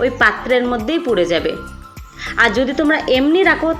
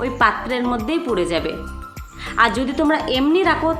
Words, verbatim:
ওই পাত্রের মধ্যেই পুড়ে যাবে। আর যদি তোমরা এমনি রাখো